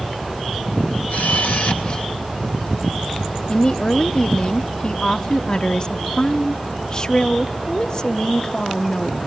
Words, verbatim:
In the early evening, he often utters a fine, shrill, whistling call note.